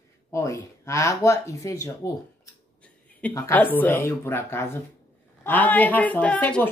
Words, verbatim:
Olha, água e feijão. Oh, acabou, veio por acaso. Água Ai, e ração. Você gostou?